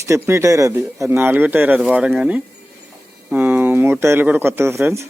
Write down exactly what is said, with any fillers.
Stepney tyre అది అది నాలుగో టైర్ అది వాడంగానే మూడు టైర్లు కూడా కొత్తవి ఫ్రెండ్స్.